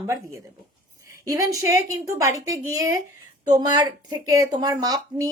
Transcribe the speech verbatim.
Number দিয়ে দেবো। Even সে কিন্তু বাড়িতে গিয়ে তোমার থেকে তোমার মাপ নিয়ে